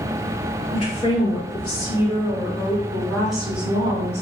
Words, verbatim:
Each framework of cedar or oak will last as long as